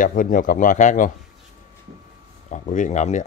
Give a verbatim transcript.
đẹp hơn nhiều cặp loa khác rồi. Đó, quý vị ngắm đi ạ.